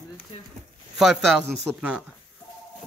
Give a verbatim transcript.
five thousand Slipknot.